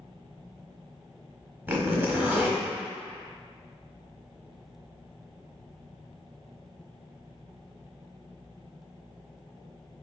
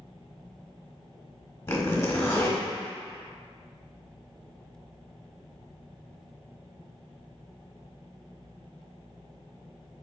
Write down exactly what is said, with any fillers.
(no speech)